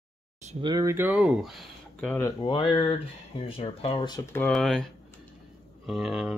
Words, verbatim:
So there we go. Got it wired. Here's our power supply. And